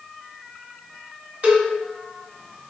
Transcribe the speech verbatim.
(no speech)